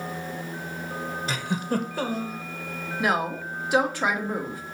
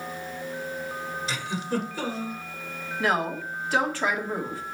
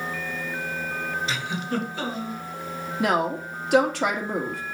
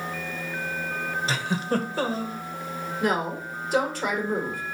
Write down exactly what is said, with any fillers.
No, don't try to move.